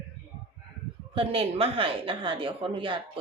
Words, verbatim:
เพิ่นเน้นมาให้นะคะเดี๋ยวขออนุญาต